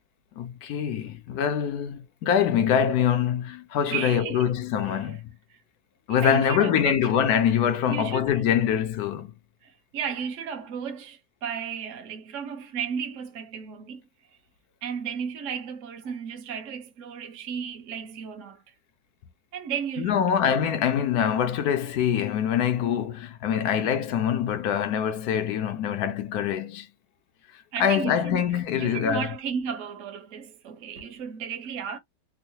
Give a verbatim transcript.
Okay. Well, guide me, guide me on how should I approach someone. Because Yeah, I've you should never been into approach. one and you are from You should, opposite gender, so yeah, you should approach by uh, like from a friendly perspective only. And then if you like the person, just try to explore if she likes you or not. And then you'll go no, I mean, I mean, uh, what should I say? I mean, when I go, I mean, I liked someone, but uh, never said, you know, never had the courage. I I, think you I should think you should it, uh, not think about all of this. Okay, you should directly ask.